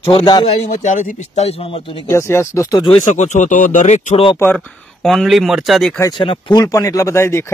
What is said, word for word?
જોરદાર ચાલીસ થી પિસ્તાલીસ મણ મળતું નીકળે. યસ યસ દોસ્તો જોઈ શકો છો તો દરેક છોડવા પર ઓનલી મરચા દેખાય છે અને ફૂલ પણ એટલા બધા દેખાય.